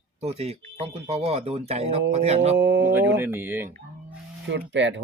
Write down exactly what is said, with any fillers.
ตัวที่ของคุณพ่อว่าโดนใจเนาะพอเทื่องเนาะมันก็อยู่ในนี้เองชุดแปด